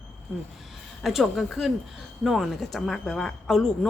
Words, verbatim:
อ่ะช่วงกลางคืนน้องเนี่ยก็จะมักแบบว่าเอาลูกน